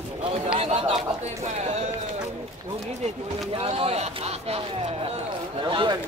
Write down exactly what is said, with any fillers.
Rồi cho nó tập cái tim mà. Luôn nghĩ gì tụi yêu nhau thôi.